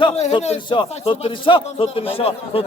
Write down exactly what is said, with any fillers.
ছত্রিশশো ছত্রিশশো ছত্রিশশো